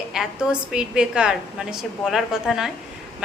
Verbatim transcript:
এত speed breaker মানে সে বলার কথা নয়।